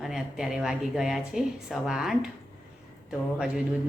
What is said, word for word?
અને અત્યારે વાગી ગયા છે સવા આઠ. તો હજુ દૂધ